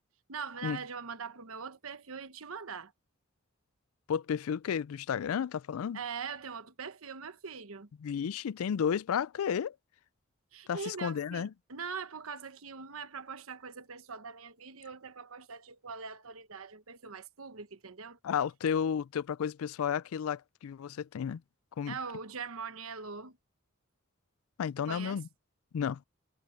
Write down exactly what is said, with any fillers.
Não, na Hum. verdade eu vou mandar pro meu outro perfil e te mandar. Outro perfil do quê? Do Instagram, tá falando? É, eu tenho outro perfil, meu filho. Vixe, tem dois pra quê? Tá se Ih, meu escondendo, filho. né? Não, é por causa que um é pra postar coisa pessoal da minha vida e outro é pra postar, tipo, aleatoriedade, um perfil mais público, entendeu? Ah, o teu, o teu pra coisa pessoal é aquele lá que você tem, né? É Com... o Germany Elo. Ah, então não é o meu. Conhece? Não.